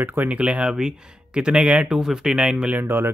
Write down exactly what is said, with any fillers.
bitcoin निकले हैं अभी कितने गए हैं, to fifty nine million dollar